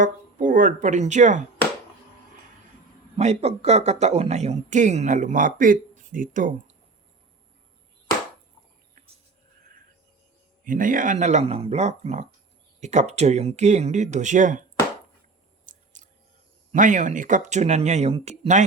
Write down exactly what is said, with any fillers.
Forward pa rin siya. May pagkakataon na yung king na lumapit dito. Hinayaan na lang ng black na i-capture yung king. Dito siya. Ngayon, i-capture na niya yung knight.